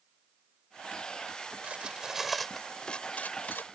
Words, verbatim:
(no speech)